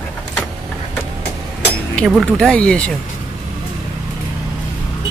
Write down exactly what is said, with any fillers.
Cable टूटा है ये सब।